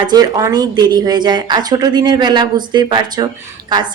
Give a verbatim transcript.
কাজের অনেক দেরি হয়ে যায়। আর ছোট দিনের বেলা বুঝতেই পারছো কাজ